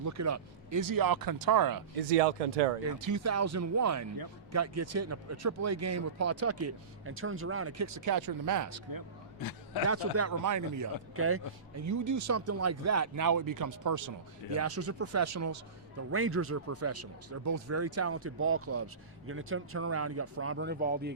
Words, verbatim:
Look it up. Izzy Alcantara. Izzy Alcantara. In yeah. two thousand one, yep. got gets hit in a, a triple A game with Pawtucket and turns around and kicks the catcher in the mask. Yep. That's what that reminded me of, okay? And you do something like that, now it becomes personal. Yeah. The Astros are professionals. The Rangers are professionals. They're both very talented ball clubs. You're going to turn around. You got Framber and Eovaldi